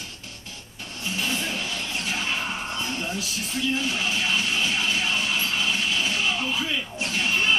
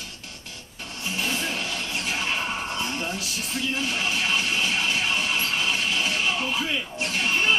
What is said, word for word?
油断しすぎなんだ。僕へ行くな。